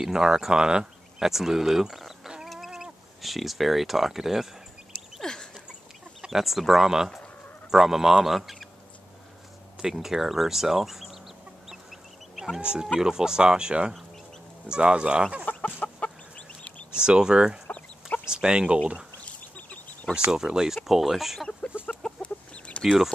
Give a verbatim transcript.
In Araucana, that's Lulu. She's very talkative. That's the Brahma, Brahma Mama, taking care of herself. And this is beautiful Sasha, Zaza, silver spangled or silver laced Polish. Beautiful.